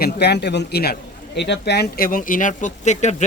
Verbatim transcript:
pant এবং inner, এটা pant এবং ইনার প্রত্যেকটা